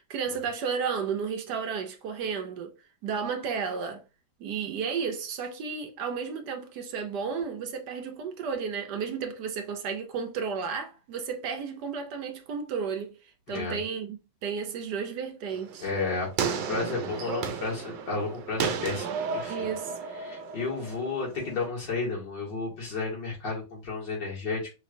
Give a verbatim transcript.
Criança tá chorando no restaurante, correndo, dá uma tela. E, e é isso. Só que ao mesmo tempo que isso é bom, você perde o controle, né? Ao mesmo tempo que você consegue controlar, você perde completamente o controle. Então É, tem, tem esses dois vertentes. é, a curto prazo é bom, a longo prazo, a longo prazo é péssimo. Enfim. Isso. Eu vou ter que dar uma saída, amor. Eu vou precisar ir no mercado comprar uns energéticos.